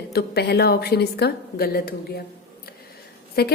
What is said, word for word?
तो पहला ऑप्शन इसका गलत हो गया।